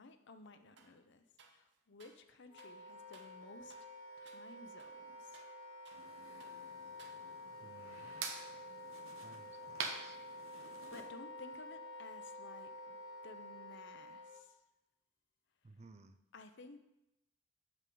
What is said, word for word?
might or might not know this. Which country has the most time zones? But don't think of it as like the mass. Mm-hmm. I think